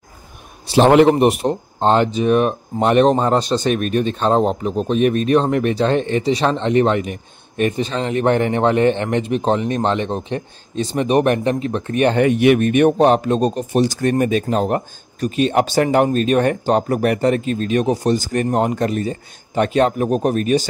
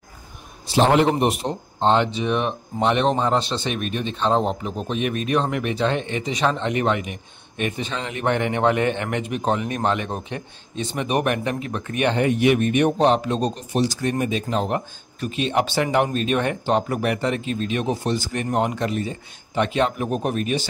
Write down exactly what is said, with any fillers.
अस्सलाम वालेकुम दोस्तों, आज मालेगांव महाराष्ट्र से वीडियो दिखा रहा हूँ आप लोगों को। ये वीडियो हमें भेजा है एहतेशान अली भाई ने। एहतेशान अली भाई रहने वाले M H B colony Malegaon के। इसमें दो बैंटम की बकरियां है। ये वीडियो को आप लोगों को फुल स्क्रीन में देखना होगा क्योंकि अप्स एंड डाउन वीडियो है, तो आप लोग बेहतर है कि वीडियो को फुल स्क्रीन में ऑन कर लीजिए ताकि आप लोगों को वीडियो